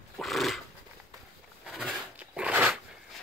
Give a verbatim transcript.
(no speech)